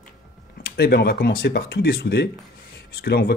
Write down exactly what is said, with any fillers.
Eh bien, on va commencer par tout dessouder, puisque là, on voit